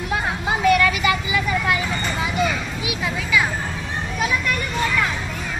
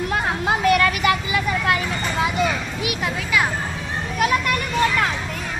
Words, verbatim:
अम्मा अम्मा मेरा भी दाखिला सरकारी में करवा दो। ठीक है बेटा, चलो पहले वोट डालते हैं।